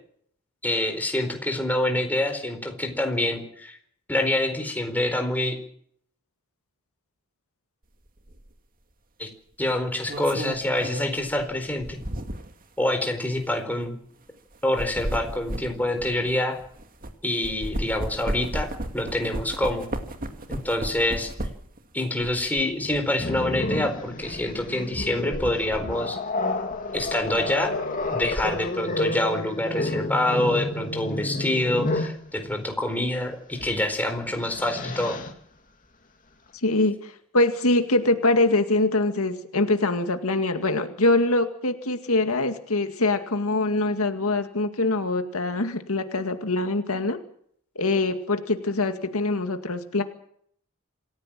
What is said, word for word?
Eh, siento que es una buena idea, siento que también planear en diciembre era muy, eh, lleva muchas No, sí, cosas y a veces hay que estar presente o hay que anticipar con o reservar con un tiempo de anterioridad y digamos ahorita no tenemos cómo. Entonces, incluso sí, sí me parece una buena idea porque siento que en diciembre podríamos, estando allá, dejar de pronto ya un lugar reservado, de pronto un vestido, de pronto comida y que ya sea mucho más fácil todo. sí, pues sí, ¿qué te parece si entonces empezamos a planear? Bueno, yo lo que quisiera es que sea como no esas bodas, como que uno bota la casa por la ventana, eh, porque tú sabes que tenemos otros planes.